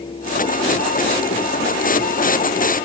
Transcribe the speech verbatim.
(no speech)